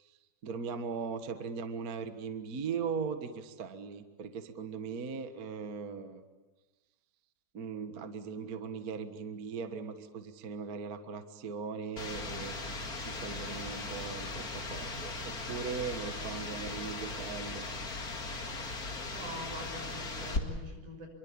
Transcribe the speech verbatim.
Dormiamo cioè prendiamo un Airbnb o degli ostelli? Perché secondo me, ehm mhmm, ad esempio con gli Airbnb avremo a disposizione magari la colazione e ci salveremo un po' il portafoglio. Oppure, non lo so, magari gli hotel. No, ma ovviamente come dici tu te